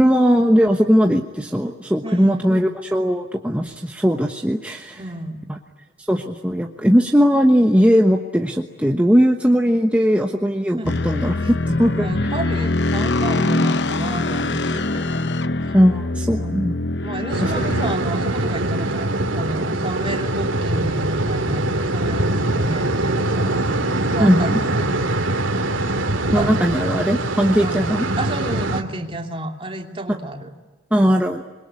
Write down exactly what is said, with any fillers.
車であそこまで行ってさ、そう、車止める場所とかなさそうだし、うん、そうそうそう、や江ノ島に家持ってる人ってどういうつもりであそこに家を買ったんだろう。やっぱり考えるうん、そうかね。まあ、江ノ島でさ、あの、あそことか行ったらさ、あの、サムエル・ボッティングとか、の中にあるあれパンケーキ屋さんあ、そうそうそう、パンケーキ屋さん。あれ行ったことある。あ、あるある。